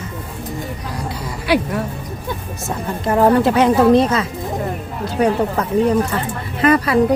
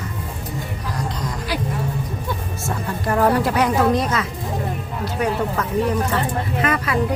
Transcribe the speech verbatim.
ค่ะสามพันเก้าร้อยมันจะแพงตรงนี้ค่ะมันจะแพงตรงปักเลี่ยมค่ะห้าพัน